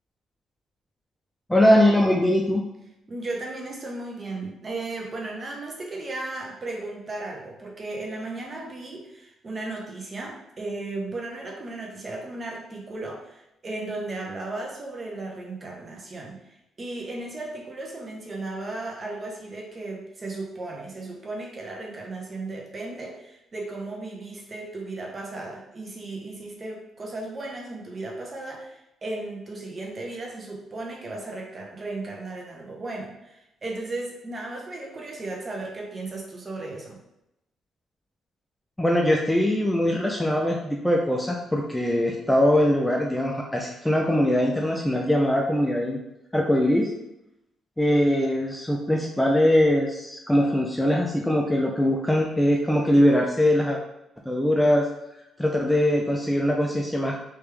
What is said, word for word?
Hola Daniela, muy bien, ¿y tú? Yo también estoy muy bien. Eh, bueno, nada más te quería preguntar algo, porque en la mañana vi una noticia, eh, bueno, no era como una noticia, era como un artículo en donde hablaba sobre la reencarnación. Y en ese artículo se mencionaba algo así de que se supone, se supone que la reencarnación depende de cómo viviste tu vida pasada. Y si hiciste cosas buenas en tu vida pasada, en tu siguiente vida se supone que vas a reca- reencarnar en algo bueno. Entonces, nada más me dio curiosidad saber qué piensas tú sobre eso. Bueno, yo estoy muy relacionado con este tipo de cosas porque he estado en lugares, digamos, existe una comunidad internacional llamada Comunidad Arcoiris. Eh, sus principales como funciones, así como que lo que buscan es como que liberarse de las ataduras, tratar de conseguir una conciencia más